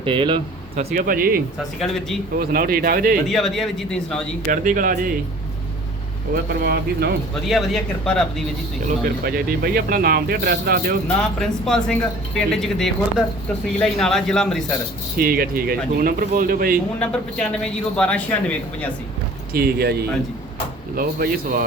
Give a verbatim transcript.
ਤੇਲ ਸਤਿ ਸ਼੍ਰੀ ਅਕਾਲ ਭਾਜੀ। ਸਤਿ ਸ਼੍ਰੀ ਅਕਾਲ ਵੀਰ ਜੀ। ਹੋਰ ਸੁਣਾਓ ਠੀਕ ਠਾਕ ਜੀ? ਵਧੀਆ ਵਧੀਆ ਵੀਰ ਜੀ, ਤੁਸੀਂ ਸੁਣਾਓ ਜੀ? ਚੜ੍ਹਦੀ ਕਲਾ ਜੀ। ਹੋਰ ਪਰਿਵਾਰ ਦੀ ਸੁਣਾਓ? ਵਧੀਆ ਵਧੀਆ, ਕਿਰਪਾ ਰੱਬ ਦੀ ਵੀਰ ਜੀ। ਚਲੋ ਕਿਰਪਾ ਚਾਹੀਦੀ ਬਾਈ। ਆਪਣਾ ਨਾਮ ਤੇ ਐਡਰੈਸ ਦੱਸ ਦਿਓ। ਨਾਮ ਪ੍ਰਿੰਸੀਪਲ ਸਿੰਘ, ਪਿੰਡ ਜਗਦੇਵ ਖੁਰਦ, ਤਹਿਸੀਲ ਅਜਨਾਲਾ, ਜ਼ਿਲ੍ਹਾ ਅੰਮ੍ਰਿਤਸਰ। ਠੀਕ ਹੈ ਠੀਕ ਹੈ ਜੀ। ਫੋਨ ਨੰਬਰ ਬੋਲ ਦਿਓ ਬਾਈ। ਫੋਨ ਨੰਬਰ ਪਚਾਨਵੇਂ ਜ਼ੀਰੋ ਬਾਰਾਂ ਛਿਆਨਵੇਂ ਇੱਕ ਪਚਾਸੀ। ਠੀਕ ਹੈ ਜੀ। ਹਾਂਜੀ ਲਓ ਬਾਈ ਸਵਾਲ